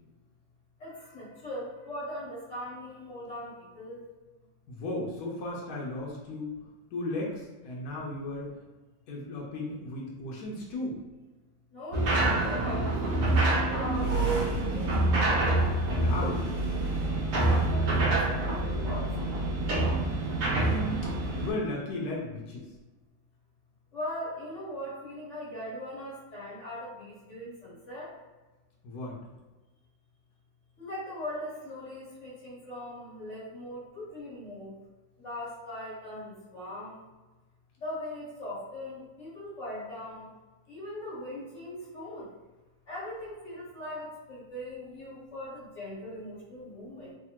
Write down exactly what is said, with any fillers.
It's natural. What understand me more than people. Wow, so fast I lost you two legs and now you are developing with oceans too. No, Ouch. You are lucky like bitches. well, you know what feeling I get when I stand at a beach during sunset? What? Like the world is slowly switching from live mode to dream mode. The sky turns warm, the waves soften, people quiet down, even the wind changes tone. Everything feels like it's preparing you for the gentle emotional movement.